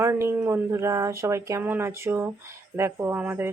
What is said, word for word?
Morning বন্ধুরা, সবাই কেমন আছো? দেখো আমাদের